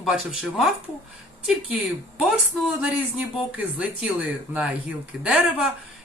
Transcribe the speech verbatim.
побачивши мавпу, тільки порснули на різні боки, злетіли на гілки дерева